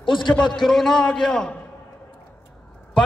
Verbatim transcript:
उसके बाद कोरोना आ गया।